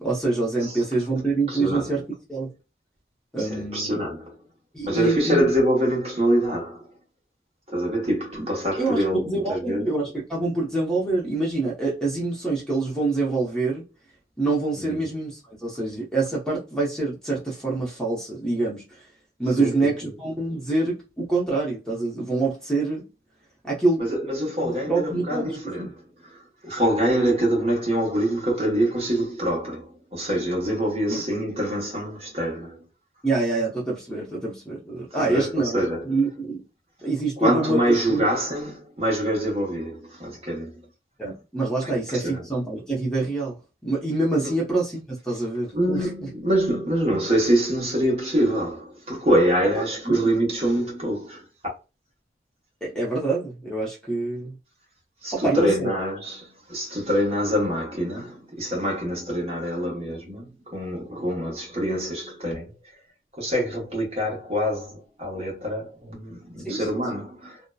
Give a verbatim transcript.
Ou seja, os N P Cs vão ter inteligência Impressionante. artificial. Isso é Ah, impressionante. Mas era fixe era e, desenvolverem personalidade. Estás a ver? Tipo, tu passares Eu por acho que ele muitas desenvolvem, vezes. eu acho que acabam por desenvolver. Imagina, a- as emoções que eles vão desenvolver não vão ser Uhum. mesmo emoções, ou seja, essa parte vai ser de certa forma falsa, digamos. Mas os Sim, sim, bonecos sim. vão dizer o contrário, estás a- vão obedecer àquilo Mas, mas o Fall Guy era um próprio bocado deles. diferente. O Fall Guy era cada boneco tinha um algoritmo que aprendia consigo próprio. Ou seja, ele desenvolvia-se sem intervenção externa. Ya, ya, ya, estou-te a perceber, estou-te a perceber. estou a- Ah, este Ou não. seja, E existe toda quanto uma mais coisa. jogassem, mais o gajo desenvolvia, basicamente. Ya. Mas lá está, isso é Impressionante. ficção, pá, isto é vida real. Ma- E mesmo assim aproxima-se, estás a ver? Hum, Mas, mas não sei se isso não seria possível. Porque o A I acho que os limites são muito poucos. É, é verdade, eu acho que. Se Opa, tu não sei. treinares, se tu treinares a máquina, e se a máquina se treinar ela mesma, com, com as experiências que tem, consegue replicar quase à letra um, um Sim, ser sim, sim. humano.